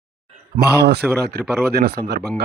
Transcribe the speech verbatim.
మహాశివరాత్రి పర్వదిన సందర్భంగా